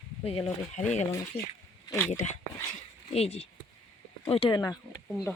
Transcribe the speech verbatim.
হয়ে গেল রে, হারিয়ে গেল নাকি? এই যেটা, এই যে ওইটা না, কুমড়া